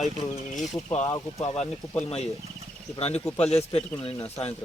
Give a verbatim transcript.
ఇప్పుడు ఈ కుప్ప ఆ కుప్ప అవన్నీ కుప్పలు మయ్యే ఇప్పుడు అన్ని కుప్పలు చేసి పెట్టుకున్నాను నిన్న సాయంత్రం.